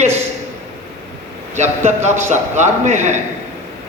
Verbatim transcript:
जब तक आप सरकार में हैं